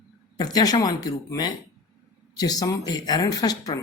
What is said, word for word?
प्रत्याशा मान के रूप में जो सम एरनफर्स्ट